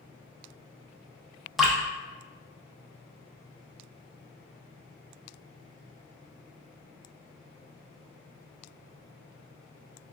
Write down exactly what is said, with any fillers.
(no speech)